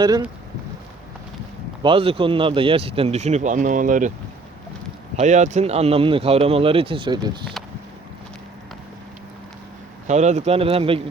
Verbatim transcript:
Onların bazı konularda gerçekten düşünüp anlamaları, hayatın anlamını kavramaları için söylüyoruz. Kavradıklarını ben pek